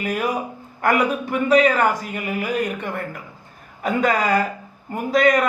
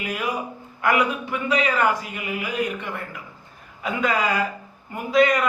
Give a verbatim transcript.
அல்லது பிந்தைய ராசிகளிலே இருக்க வேண்டும். அந்த முந்தைய